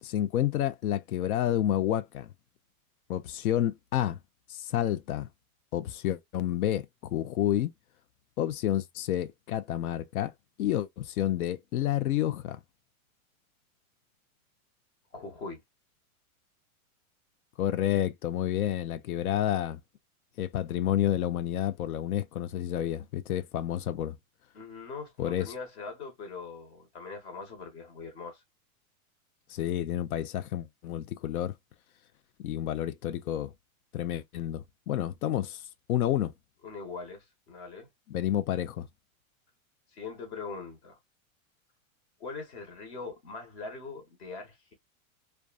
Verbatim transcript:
se encuentra la Quebrada de Humahuaca. Opción A, Salta. Opción B, Jujuy. Opción C, Catamarca. Y opción D, La Rioja. Jujuy. Correcto, muy bien. La Quebrada es Patrimonio de la Humanidad por la UNESCO, no sé si sabías, ¿viste? Es famosa por, No, por no eso. tenía ese dato, pero también es famoso porque es muy hermoso. Sí, tiene un paisaje multicolor y un valor histórico tremendo. Bueno, estamos uno a uno. Un iguales, dale. Venimos parejos. Siguiente pregunta. ¿Cuál es el río más largo de Argentina?